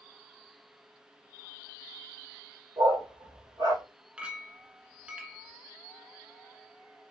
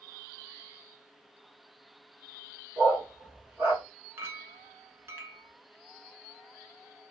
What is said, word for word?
(no speech)